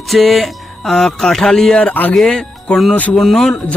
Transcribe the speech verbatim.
হচ্ছে কাঠালিয়ার আগে কর্ণ সুবর্ণর